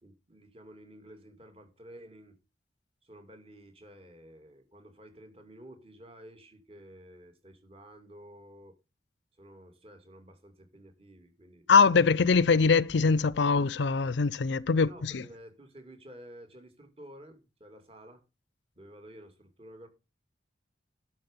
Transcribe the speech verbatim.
li chiamano in inglese interval training, sono belli, cioè quando fai trenta minuti già esci che stai sudando, sono, cioè, sono abbastanza impegnativi, quindi... Ah, vabbè, perché te li fai diretti senza pausa, senza niente, proprio No, così. perché tu segui, c'è c'è l'istruttore, c'è la sala dove vado io, una struttura